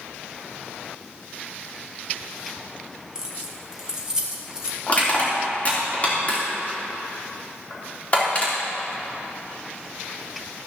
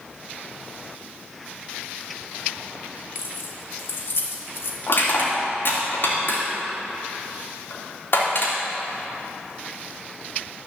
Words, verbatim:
(no speech)